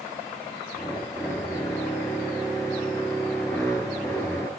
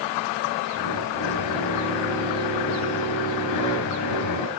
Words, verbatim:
(no speech)